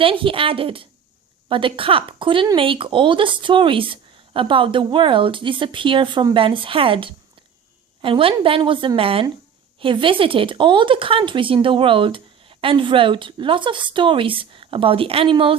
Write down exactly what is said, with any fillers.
Then he added, "But the cup couldn't make all the stories about the world disappear from Ben's head. And when Ben was a man, he visited all the countries in the world and wrote lots of stories about the animals